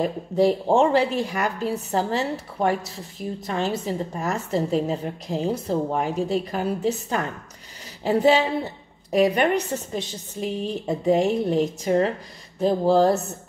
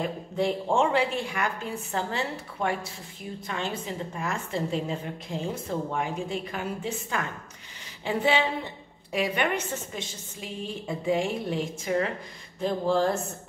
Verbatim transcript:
They already have been summoned quite a few times in the past and they never came, so why did they come this time? And then, uh, very suspiciously, a day later, there was